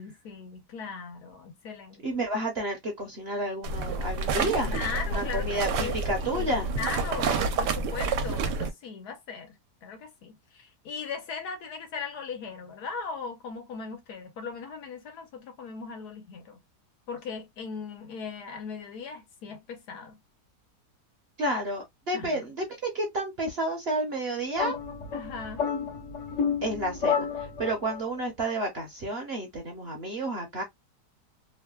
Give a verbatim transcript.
Sí, claro, Y excelente. me vas a tener que cocinar alguno, algún día, Claro, una claro que comida típica sí. tuya. Claro, por supuesto, eso sí, va a ser, claro que sí. Y de cena tiene que ser algo ligero, ¿verdad? ¿O cómo comen ustedes? Por lo menos en Venezuela nosotros comemos algo ligero, porque en eh, al mediodía sí es pesado. Claro, depe- Claro. depende de qué tan pesado sea el mediodía, Ajá. es la cena. Pero cuando uno está de vacaciones y tenemos amigos acá,